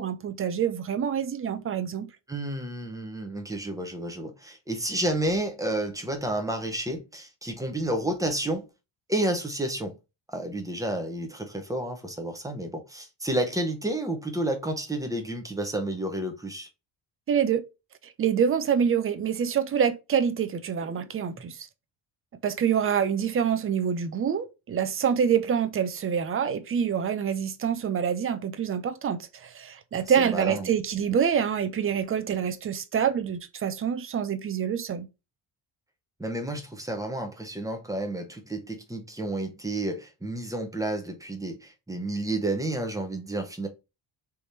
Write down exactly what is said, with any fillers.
pour un potager vraiment résilient, par exemple. Mmh, mmh, mmh, mmh. OK, je vois, je vois, je vois. Et si jamais, heu, tu vois, tu as un maraîcher qui combine rotation et association? Ah, lui déjà, il est très, très fort, hein, faut savoir ça, mais bon. C'est la qualité ou plutôt la quantité des légumes qui va s'améliorer le plus? C'est les deux. Les deux vont s'améliorer, mais c'est surtout la qualité que tu vas remarquer en plus. Parce qu'il y aura une différence au niveau du goût, la santé des plantes, elle se verra, et puis il y aura une résistance aux maladies un peu plus importante. La terre, C'est elle va malin. rester équilibrée, hein, et puis les récoltes, elles restent stables de toute façon, sans épuiser le sol. Non, mais moi, je trouve ça vraiment impressionnant quand même, heu, toutes les techniques qui ont été, heu, mises en place depuis des des milliers d'années, hein, j'ai envie de dire finalement.